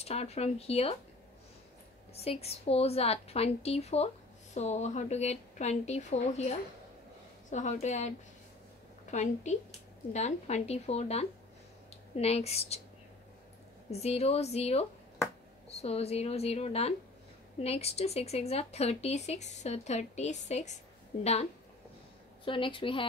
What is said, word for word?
start from here. Six fours are twenty-four, so how to get twenty-four here? So how to add twenty? Done. Twenty-four done. Next zero zero, so zero zero done. Next six six are thirty-six, so thirty-six done. So next we have